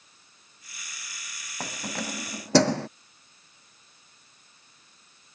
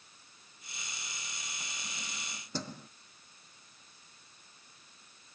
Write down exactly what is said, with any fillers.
(no speech)